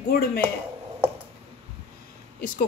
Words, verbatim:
गुड़ में इसको